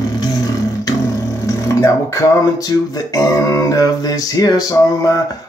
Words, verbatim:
Now we're coming to the end of this here song. My